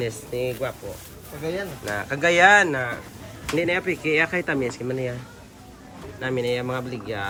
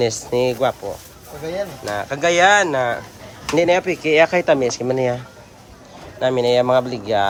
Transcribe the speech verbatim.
Ni Gwapo. Cagayan. Na Cagayan na. Hindi na yapi kaya kay tamis kay man niya. Namin ay mga baligya